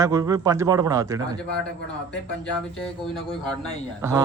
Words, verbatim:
ਕੋਈ ਪੰਜ ਪਾਰਟ ਬਣਾਤੇ ਨੇ ਪੰਜ ਪਾਰਟ ਬਣਾਤੇ ਪੰਜਾਂ ਵਿੱਚ ਕੋਈ ਨਾ ਕੋਈ ਖੜਨਾ ਹੀ ਆ।